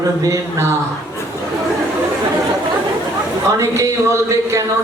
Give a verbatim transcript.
না অনেকেই বলবে কেন